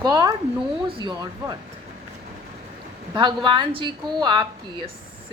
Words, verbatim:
God knows your worth. भगवान जी को आपकी